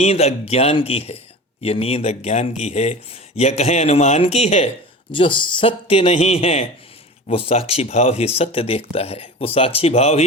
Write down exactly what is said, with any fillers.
नींद अज्ञान की है, ये नींद अज्ञान की है या कहें अनुमान की है, जो सत्य नहीं है। वो साक्षी भाव ही सत्य देखता है, वो साक्षी भाव ही